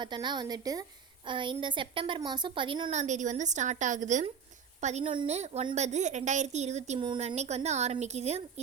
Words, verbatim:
பார்த்தோன்னா வந்துட்டு இந்த செப்டம்பர் மாதம் பதினொன்றாந்தேதி வந்து ஸ்டார்ட் ஆகுது. பதினொன்று ஒன்பது ரெண்டாயிரத்தி இருபத்தி மூணு அன்னைக்கு வந்து ஆரம்பிக்குது.